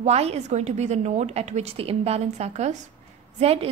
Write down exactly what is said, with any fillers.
Y is going to be the node at which the imbalance occurs. Z is